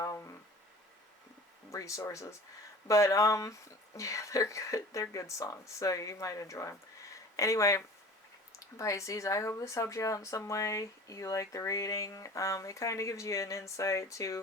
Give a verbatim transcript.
um, resources. But, um, yeah, they're good. They're good songs, so you might enjoy them. Anyway, Pisces, I hope this helped you out in some way. You like the reading. Um, it kind of gives you an insight to